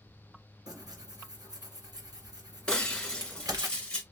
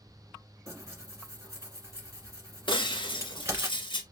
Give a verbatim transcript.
(no speech)